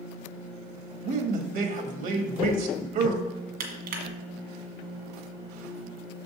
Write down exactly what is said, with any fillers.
when they have laid waste the earth